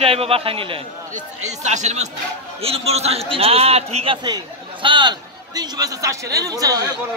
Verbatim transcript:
যাইবো বাসায় নিলে এই চাষের মাছ এরকম বড় চাষ তিনশো না ঠিক আছে স্যার তিনশো পয়সা চাষের এরকম